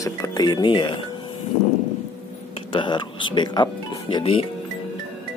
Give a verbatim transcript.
seperti ini ya, kita harus backup. Jadi